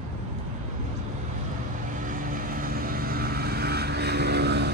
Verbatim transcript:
(no speech)